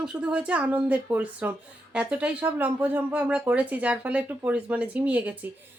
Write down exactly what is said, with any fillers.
শুধু হয়েছে আনন্দের পরিশ্রম। এতটাই সব লম্পঝম্প আমরা করেছি যার ফলে একটু পরি মানে ঝিমিয়ে গেছি।